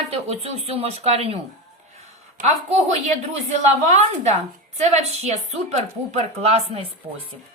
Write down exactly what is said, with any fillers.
Оцю всю мошкарню. А в кого є, друзі, лаванда, це взагалі супер-пупер класний спосіб.